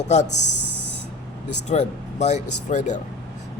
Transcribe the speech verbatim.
cats destroyed by spreader.